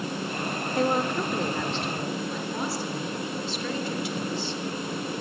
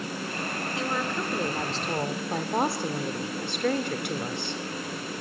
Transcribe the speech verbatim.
They were accompanied, I was told, by Boston-made "Stranger to Us".